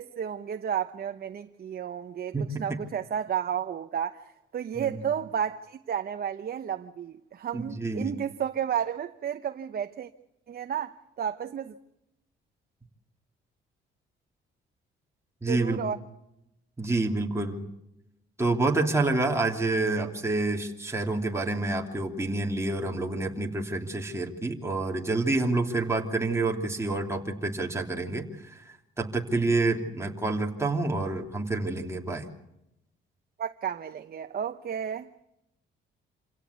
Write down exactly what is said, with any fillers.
किस्से होंगे जो आपने और मैंने किए होंगे, कुछ ना कुछ ऐसा रहा होगा। तो ये तो हुँ। बातचीत जाने वाली है लंबी। हम इन जी। किस्सों के बारे में फिर कभी बैठेंगे ना, तो आपस में जी, ज़रूर और बिल्कुल। जी, बिल्कुल। तो बहुत अच्छा लगा आज आपसे शहरों के बारे में आपके ओपिनियन लिए और हम लोगों ने अपनी प्रेफरेंसेस शेयर की, और जल्दी हम लोग फिर बात करेंगे और किसी और टॉपिक पे चर्चा करेंगे। तब तक के लिए मैं कॉल रखता हूँ और हम फिर मिलेंगे। बाय। पक्का मिलेंगे। ओके।